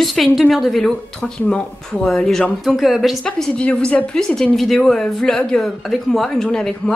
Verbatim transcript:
Juste fait une demi-heure de vélo tranquillement pour euh, les jambes. Donc euh, bah, j'espère que cette vidéo vous a plu. C'était une vidéo euh, vlog euh, avec moi, une journée avec moi.